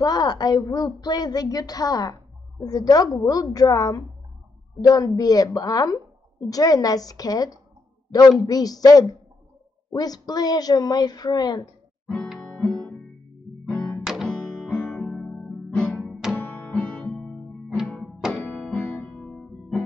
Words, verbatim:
Pa, I will play the guitar. The dog will drum. Don't be a bum. Join us, cat. Don't be sad. With pleasure, my friend.